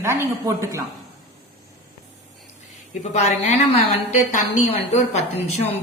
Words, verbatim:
நீங்க போட்டுக்கலாம். இப்ப பாருங்க நம்ம வந்துட்டு தண்ணி வந்துட்டு ஒரு பத்து நிமிஷம்